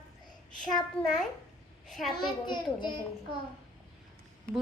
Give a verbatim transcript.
সাপ নাই, সাপে তুলে ফেলছে।